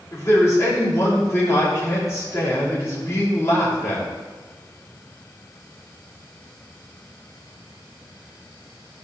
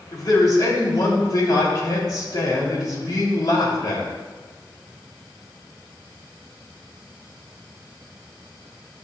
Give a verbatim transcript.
If there is any one thing I can't stand, it is being laughed at.